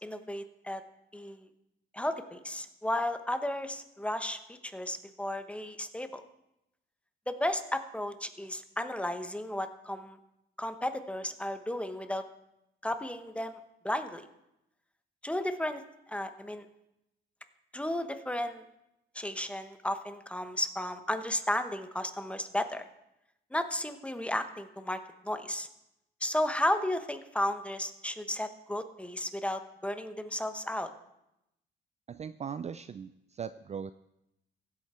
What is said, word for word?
innovate at a healthy pace, while others rush features before they stable. The best approach is analyzing what com- competitors are doing without copying them blindly. True different, uh, I mean, True differentiation often comes from understanding customers better, not simply reacting to market noise. So, how do you think founders should set growth pace without burning themselves out? I think founders should set growth